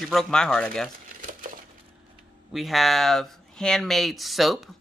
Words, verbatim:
She broke my heart, I guess. We have handmade soap.